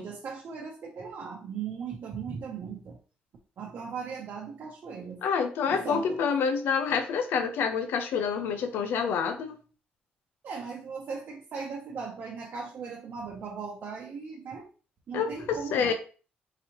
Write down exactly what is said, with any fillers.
Muitas cachoeiras que tem lá. Muita, muita, muita. Lá tem uma variedade de cachoeiras. Ah, então é bom que pelo menos dá uma refrescada, que a água de cachoeira normalmente é tão gelada. É, mas vocês têm que sair da cidade para ir na cachoeira tomar banho, para voltar e, né? Não tem como. Sei.